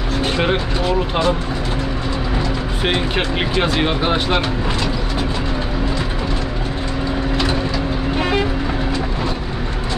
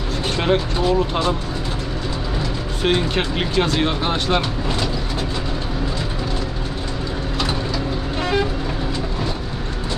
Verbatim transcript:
Berekçioğlu Tarım Hüseyin Keklik yazıyor arkadaşlar.